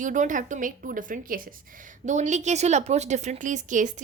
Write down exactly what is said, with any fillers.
You don't have to make two different cases. The only case you'll approach differently is case three.